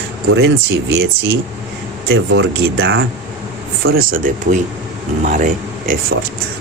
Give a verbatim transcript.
Curenții vieții te vor ghida fără să depui mare efort.